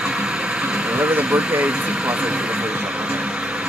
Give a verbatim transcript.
Deliver the bird cage to cross it to the first level.